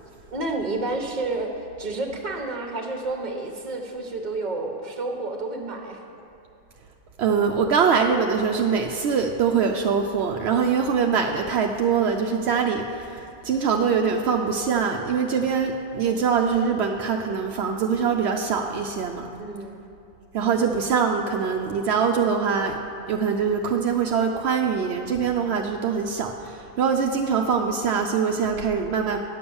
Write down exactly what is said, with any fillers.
那你一般是只是看呢，还是说每一次出去都有收获，都会买？呃，我刚来日本的时候是每次都会有收获，然后因为后面买的太多了，就是家里经常都有点放不下，因为这边你也知道，就是日本它可能房子会稍微比较小一些嘛，嗯，然后就不像可能你在欧洲的话，有可能就是空间会稍微宽裕一点，这边的话就是都很小，然后就经常放不下，所以我现在开始慢慢